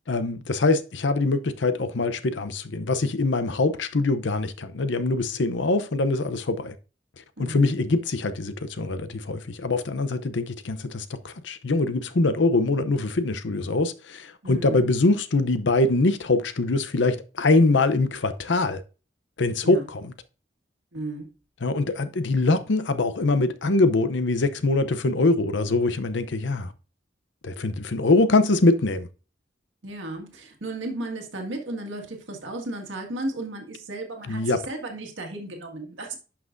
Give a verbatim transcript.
Ähm, das heißt, ich habe die Möglichkeit, auch mal spät abends zu gehen, was ich in meinem Hauptstudio gar nicht kann, ne? Die haben nur bis zehn Uhr auf und dann ist alles vorbei. Und für mich ergibt sich halt die Situation relativ häufig. Aber auf der anderen Seite denke ich die ganze Zeit: „Das ist doch Quatsch. Junge, du gibst hundert Euro im Monat nur für Fitnessstudios aus und dabei Mhm. besuchst du die beiden Nicht-Hauptstudios vielleicht einmal im Quartal, wenn's Ja. hochkommt.“ Mhm. Ja, und, äh, die locken aber auch immer mit Angeboten, irgendwie sechs Monate für 'n Euro oder so, wo ich immer denke: „Ja, de für 'n für 'n Euro kannst du's mitnehmen.“ Ja, nun nimmt man es dann mit und dann läuft die Frist aus und dann zahlt man's und man ist selber man hat sich Ja. selber nicht dahin genommen. Das